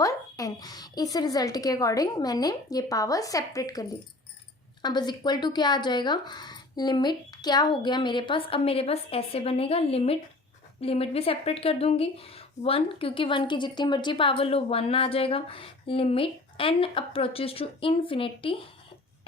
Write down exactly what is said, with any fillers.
Power N. इस result के according मैंने ये पावर सेपरेट कर ली। अब इज इक्वल टू क्या आ जाएगा, लिमिट क्या हो गया मेरे पास, अब मेरे पास ऐसे बनेगा, लिमिट लिमिट भी सेपरेट कर दूंगी वन, क्योंकि वन की जितनी मर्जी पावर लो वन आ जाएगा। Limit N approaches to infinity